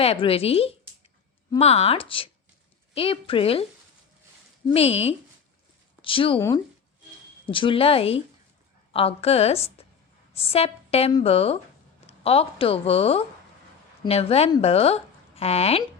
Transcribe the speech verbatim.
February, March, April, May, June, July, August, September, October, November and